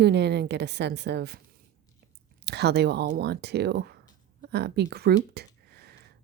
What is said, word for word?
tune in and get a sense of how they all want to uh, be grouped.